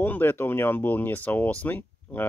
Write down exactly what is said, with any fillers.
До этого у меня он был не соосный.